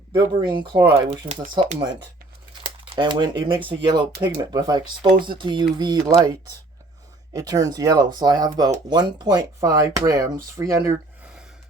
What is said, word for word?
bilberine chloride, which is a supplement, and when it makes a yellow pigment, but if I expose it to U V light, it turns yellow. So I have about one point five grams, three hundred